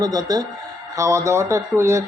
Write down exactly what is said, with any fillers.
যাতে খাওয়া দাওয়াটা একটু ইয়ে